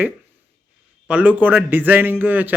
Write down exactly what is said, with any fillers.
పళ్ళు కూడా డిజైనింగ్